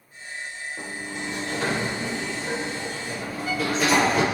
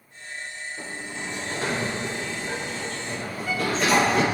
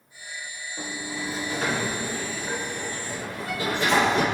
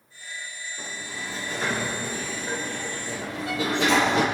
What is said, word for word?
(no speech)